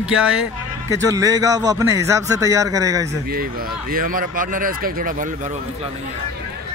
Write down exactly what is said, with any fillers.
क्या है कि जो लेगा वो अपने हिसाब से तैयार करेगा इसे। यही बात, ये हमारा पार्टनर है, इसका थोड़ा भर भरो मसला नहीं है।